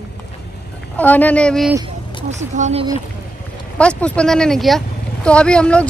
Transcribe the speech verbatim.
आना ने भी और सिखाने भी बस पुष्पंदा ने नहीं किया। तो अभी हम लोग